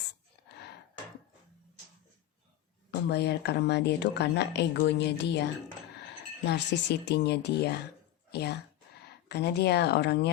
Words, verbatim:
Membayar karma dia tuh karena egonya dia, narsisitinya dia, ya. Karena dia orangnya